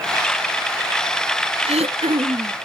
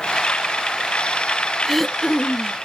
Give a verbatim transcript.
(no speech)